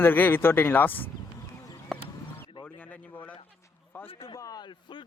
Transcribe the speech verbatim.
Without any loss. Bowling and new bowler. First ball full